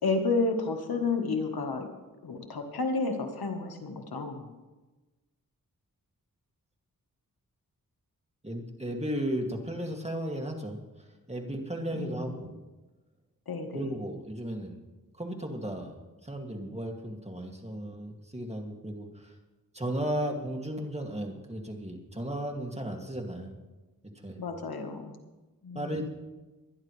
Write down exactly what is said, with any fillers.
앱을 더 쓰는 이유가 뭐 더 편리해서 사용하시는 거죠? 앱 앱을 더 편리해서 사용하긴 하죠. 앱이 편리하기도 음. 하고 그리고 네네. 뭐 요즘에는 컴퓨터보다 사람들이 모바일 폰을 더 많이 써 쓰기도 하고 그리고 전화 공중전 아니 그 저기 전화는 잘 안 쓰잖아요 애초에. 맞아요. 빠르 음.